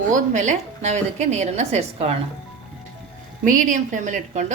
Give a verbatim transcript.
ಹೋದ್ಮೇಲೆ ನಾವು ಇದಕ್ಕೆ ನೀರನ್ನು ಸೇರಿಸ್ಕೊಳ್ಳೋಣ. ಮೀಡಿಯಮ್ ಫ್ಲೇಮಲ್ಲಿ ಇಟ್ಕೊಂಡು